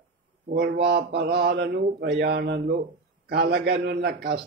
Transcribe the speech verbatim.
పూర్వాపరాలను ప్రయాణంలో కలగనున్న కష్ట